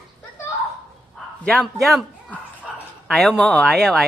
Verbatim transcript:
Jump, jump. Ayaw mo, oh, ayaw, ayaw.